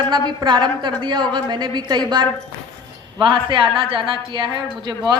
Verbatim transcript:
करना भी प्रारंभ कर दिया होगा। मैंने भी कई बार वहाँ से आना जाना किया है और मुझे बहुत